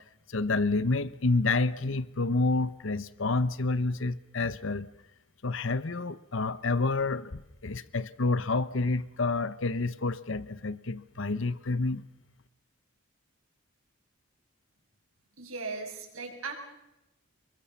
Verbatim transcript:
So the limit indirectly promote responsible usage as well. So have you uh, ever ex- explored how credit card credit scores get affected by late payment? Yes, like